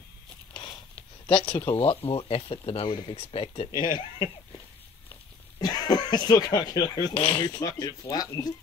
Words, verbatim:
That took a lot more effort than I would have expected. Yeah. I still can't get over the one we fucking flattened.